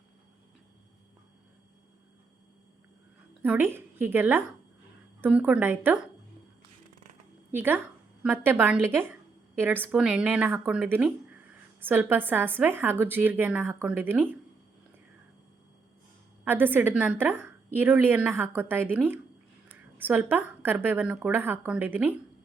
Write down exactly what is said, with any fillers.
ನೋಡಿ ಹೀಗೆಲ್ಲ ತುಂಬಿಕೊಂಡಾಯಿತು. ಈಗ ಮತ್ತೆ ಬಾಣಲಿಗೆ ಎರಡು ಸ್ಪೂನ್ ಎಣ್ಣೆಯನ್ನು ಹಾಕ್ಕೊಂಡಿದ್ದೀನಿ, ಸ್ವಲ್ಪ ಸಾಸಿವೆ ಹಾಗೂ ಜೀರಿಗೆಯನ್ನು ಹಾಕ್ಕೊಂಡಿದ್ದೀನಿ. ಅದು ಸಿಡಿದ ನಂತರ ಈರುಳ್ಳಿಯನ್ನು ಹಾಕ್ಕೋತಾ ಇದ್ದೀನಿ, ಸ್ವಲ್ಪ ಕರಿಬೇವನ್ನು ಕೂಡ ಹಾಕ್ಕೊಂಡಿದ್ದೀನಿ.